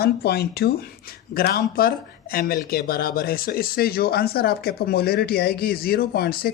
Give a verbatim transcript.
One point two ग्राम पर M L के बराबर है। सो इससे जो आंसर आपके पास मोलरिटी आएगी ज़ीरो पॉइंट सिक्स